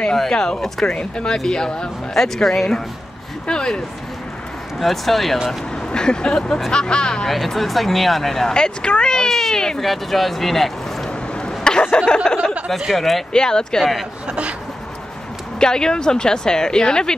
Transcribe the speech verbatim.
Right, go. Cool. It's green. It might be yellow. But it's green. No, it is. No, it's totally yellow. Right? It looks like neon right now. It's green! Oh shit, I forgot to draw his V-neck. That's good, right? Yeah, that's good. Right. Gotta give him some chest hair. Yeah. Even if he